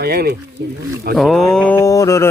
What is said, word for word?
ยังนี่โอ้โด